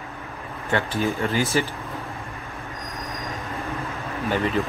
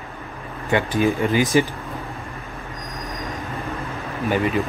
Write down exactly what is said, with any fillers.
factory reset. My video